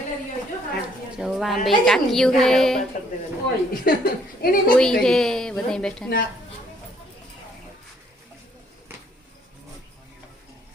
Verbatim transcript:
જોવા બે કાકીયું છે કોઈ છે બધા બેઠા